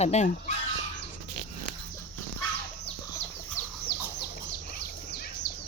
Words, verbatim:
Ada.